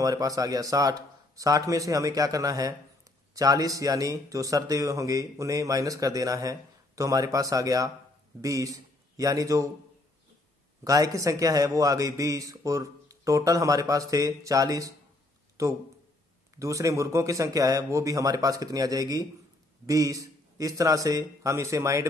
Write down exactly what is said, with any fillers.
हमारे पास आ गया साठ। साठ में से हमें क्या करना है, चालीस यानी जो शर्तें होंगी उन्हें माइनस कर देना है, तो हमारे पास आ गया बीस, यानी जो गाय की संख्या है वो आ गई बीस और टोटल हमारे पास थे चालीस, तो दूसरे मुर्गों की संख्या है वो भी हमारे पास कितनी आ जाएगी, बीस। इस तरह से हम इसे माइंड